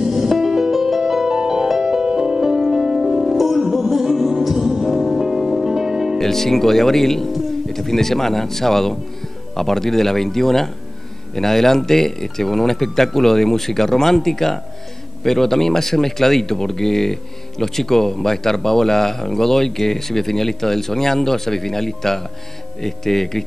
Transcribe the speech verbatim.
El cinco de abril, este fin de semana, sábado, a partir de las veintiuna en adelante, este, con un espectáculo de música romántica, pero también va a ser mezcladito porque los chicos, va a estar Paola Godoy, que es semifinalista del Soñando, semifinalista este, Cristina